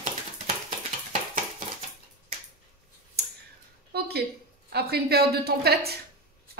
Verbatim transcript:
Ok, après une période de tempête,